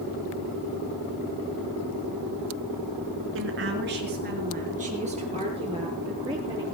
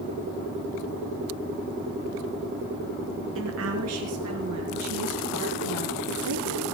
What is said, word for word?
An hour she spent alone. She used to work in